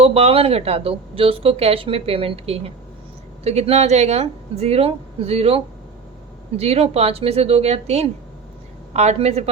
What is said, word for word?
तो बावन घटा दो जो उसको कैश में पेमेंट की है, तो कितना आ जाएगा, ज़ीरो ज़ीरो ज़ीरो, पाँच में से दो गया तीन, आठ में से